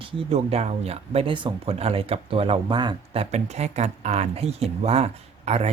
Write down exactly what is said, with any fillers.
ที่ดวงดาวเนี่ยไม่ได้ส่งผลอะไรกับตัวเรามากแต่เป็นแค่การอ่านให้เห็นว่าอะไร